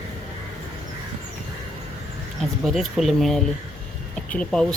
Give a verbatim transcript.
आज बरेच फुलं मिळाली. ॲक्च्युली पाऊस